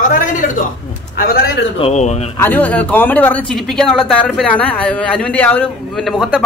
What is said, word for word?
Anu comedy പറഞ്ഞ് ചിരിപ്പിക്കാന്നുള്ള തയ്യാറെടുപ്പിലാണ്. അനുവിന്റെ ആ ഒരു മുഖത്തെ